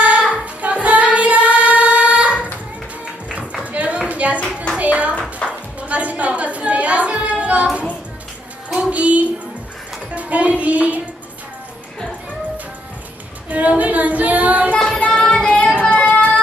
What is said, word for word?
감사합니다. 여러분 야식 드세요. 맛있는 거 드세요. 맛있는 거. 고기. 고기. 여러분 안녕.